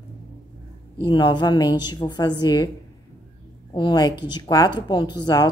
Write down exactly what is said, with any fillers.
E novamente vou fazer um leque de quatro pontos altos